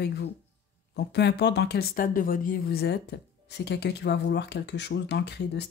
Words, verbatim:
avec vous. Donc, peu importe dans quel stade de votre vie vous êtes, c'est quelqu'un qui va vouloir quelque chose d'ancré, de